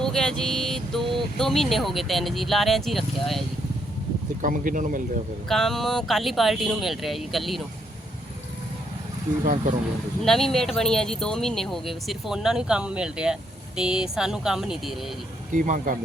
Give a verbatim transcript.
ਹੋ ਗਿਆ ਜੀ ਦੋ ਦੋ ਮਹੀਨੇ ਹੋ ਗਏ ਤਿੰਨ ਜੀ ਲਾਰਿਆਂ 'ਚ ਹੀ ਰੱਖਿਆ ਹੋਇਆ ਜੀ। ਤੇ ਕੰਮ ਕਿਹਨਾਂ ਨੂੰ ਮਿਲ ਰਿਹਾ ਫਿਰ? ਕੰਮ ਕਾਲੀ ਪਾਰਟੀ ਨੂੰ ਮਿਲ ਰਿਹਾ ਜੀ, ਕੱਲੀ ਨੂੰ। ਕੀ ਕੰਮ ਕਰੋਗੇ ਤੁਸੀਂ? ਨਵੀਂ ਮੇਟ ਬਣੀ ਹੈ ਜੀ, ਦੋ ਮਹੀਨੇ ਹੋ ਗਏ, ਸਿਰਫ ਉਹਨਾਂ ਨੂੰ ਹੀ ਕੰਮ ਮਿਲ ਰਿਹਾ ਤੇ ਸਾਨੂੰ ਕੰਮ ਨਹੀਂ ਦੇ ਰਹੇ ਜੀ। ਕੀ ਮੰਗ ਕਰਦੇ?